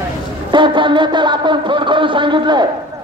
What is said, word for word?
त्या नेत्याला आपण फोन करून सांगितलंय